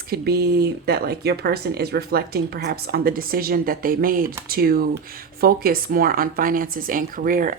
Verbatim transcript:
could be that like your person is reflecting perhaps on the decision that they made to focus more on finances and career